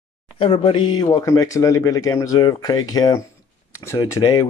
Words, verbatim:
Hey everybody, welcome back to Lally Belly Game Reserve. Craig here. So today